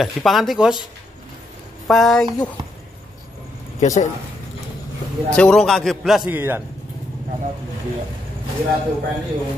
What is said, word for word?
Eh, dipangan tikus. Payuh. Gesek. Sing urung kangge blas iki kan.